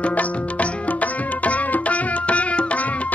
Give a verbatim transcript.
(no speech)